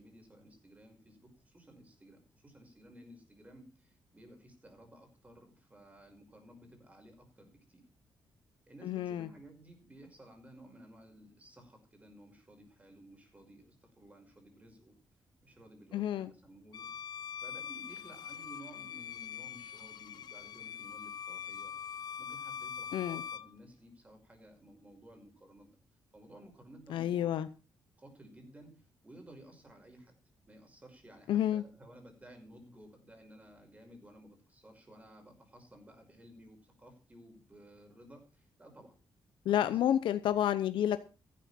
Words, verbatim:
ميديا سواء انستجرام فيسبوك، خصوصا انستجرام خصوصا انستجرام لان انستجرام بيبقى فيه استعراض اكتر فالمقارنات بتبقى عليه اكتر بكتير. الناس بتشوف الحاجات دي بيحصل عندها نوع من انواع السخط كده ان هو مش راضي بحاله، مش راضي استغفر الله مش راضي برزقه، مش راضي باللي ربنا سماه له، فده بيخلق عنده نوع من نوع مش راضي، بعد كده ممكن يولد كراهيه، ممكن حتى يكره اقرب الناس ليه بسبب حاجه موضوع المقارنات ده. فموضوع المقارنات ده ايوه قاتل جدا ويقدر ياثر على اي حد، ما ياثرش يعني حتى وانا بدعي النضج وبدعي ان انا جامد وانا ما بتكسرش وانا بتحصن بقى بعلمي وبثقافتي وبالرضا، لا طبعا لا، ممكن طبعا يجي لك